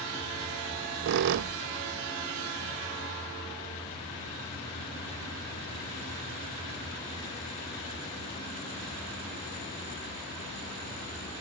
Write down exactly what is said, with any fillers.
(no speech)